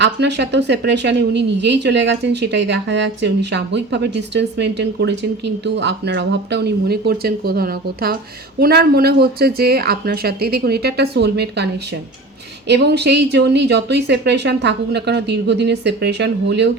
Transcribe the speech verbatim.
আপনার সাথেও সেপারেশনে উনি নিজেই চলে গেছেন সেটাই দেখা যাচ্ছে। উনি সাময়িকভাবে ডিস্টেন্স মেনটেন করেছেন, কিন্তু আপনার অভাবটা উনি মনে করছেন কোথাও না কোথাও। ওনার মনে হচ্ছে যে আপনার সাথে, দেখুন এটা একটা সোলমেট কানেকশন, এবং সেই জন্যই যতই সেপারেশন থাকুক না কেন, দীর্ঘদিনের সেপারেশন হলেও